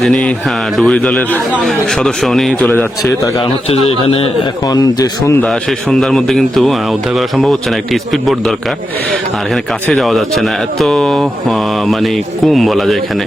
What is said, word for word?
যিনি ডুবুরি দলের সদস্য উনি চলে যাচ্ছে। তার কারণ হচ্ছে যে এখানে এখন যে সন্ধ্যা, সেই সন্ধ্যার মধ্যে কিন্তু উদ্ধার করা সম্ভব হচ্ছে না, একটি স্পিড বোট দরকার, আর এখানে কাছে যাওয়া যাচ্ছে না, এত মানে কুম বলা যায় এখানে।